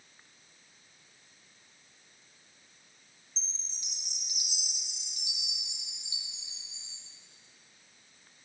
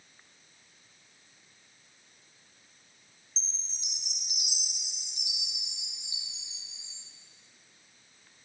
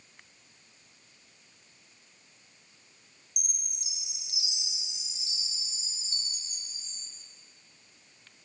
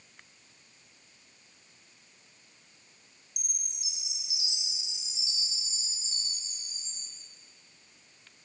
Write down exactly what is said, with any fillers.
(no speech)